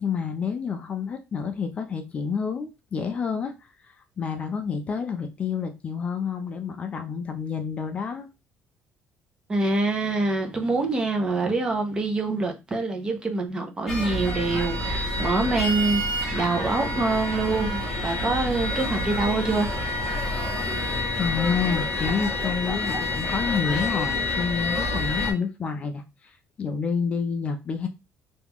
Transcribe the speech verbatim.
Nhưng mà nếu như không thích nữa thì có thể chuyển hướng dễ hơn á. Mà bạn có nghĩ tới là việc đi du lịch nhiều hơn không, để mở rộng tầm nhìn đồ đó? À, tôi muốn nha, mà bà biết không, đi du lịch đó là giúp cho mình học hỏi nhiều điều, mở mang đầu óc hơn luôn. Bà có kế hoạch đi đâu chưa? À, kiểu như tôi á là cũng có nhiều rồi, tôi rất là muốn đi nước ngoài nè, ví dụ đi đi Nhật, đi